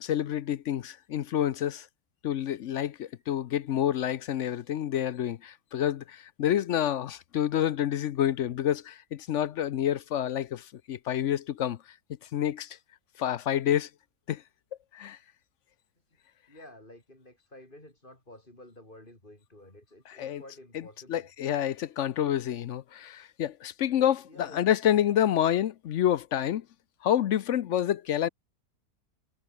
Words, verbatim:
celebrity things, influences, to li- like to get more likes and everything they are doing, because th- there is now twenty twenty-six going to end, because it's not uh, near uh, like a f- a five years to come. It's next fi- five days. Yeah, like in next five days, it's not possible. The world is going to end. It's it's it's quite it's it's impossible. like, yeah, it's a controversy, you know. Yeah, speaking of the Yeah, understanding the Mayan view of time, how different was the calendar